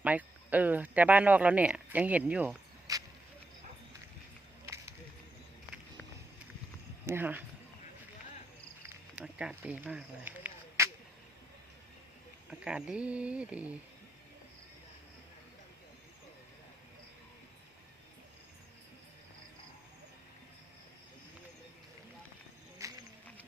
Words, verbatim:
ไม้เออแต่บ้านนอกแล้วเนี่ยยังเห็นอยู่นี่ค่ะอากาศดีมากเลยอากาศดีดี